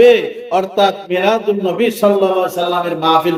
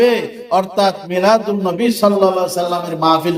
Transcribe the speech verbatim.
অর্থাৎ মিলাদুন নবী সাল্লাল্লাহু আলাইহি সাল্লামের মাহফিল